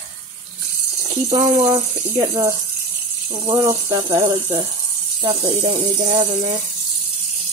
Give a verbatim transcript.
Keep on walking, get the little stuff out, like the stuff that you don't need to have in there.